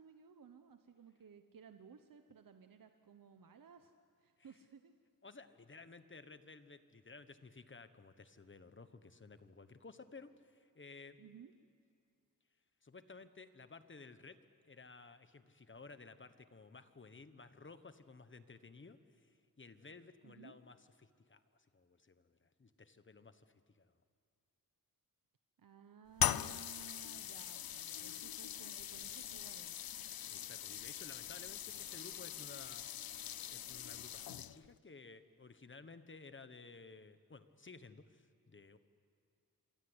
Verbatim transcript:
no me equivoco, ¿no? Así como que, que eran dulces, pero también eran como malas. No sé. O sea, literalmente Red Velvet literalmente significa como terciopelo rojo, que suena como cualquier cosa, pero eh, uh-huh. supuestamente la parte del red era ejemplificadora de la parte como más juvenil, más rojo, así como más de entretenido, y el velvet como uh-huh. el lado más sofisticado, así como por decirlo, el terciopelo más sofisticado. Ah, ya. Exacto, y de hecho lamentablemente este grupo es una, es una agrupación de chicas que originalmente era de, bueno, sigue siendo de